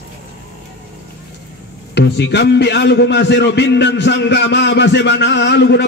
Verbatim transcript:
Tosikam bi algu masero bindan sangga ma base bana algu